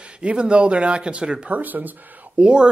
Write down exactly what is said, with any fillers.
even though they're not considered persons, or